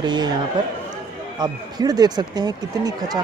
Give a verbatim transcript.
ये यहाँ पर आप भीड़ देख सकते हैं कितनी खचा